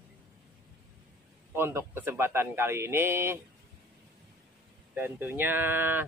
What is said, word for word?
Untuk kesempatan kali ini tentunya